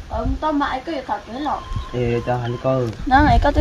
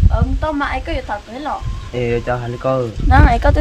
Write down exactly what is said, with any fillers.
Ờ, tao mà ai có gì thật cái lọ. Ê, cho hai coi. Nó ai có